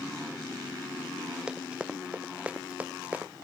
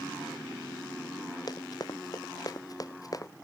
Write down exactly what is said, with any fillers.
(no speech)